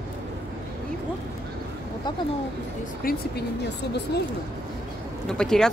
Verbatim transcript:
И вот, вот так оно здесь. В принципе, не, не особо сложно. Но потеряться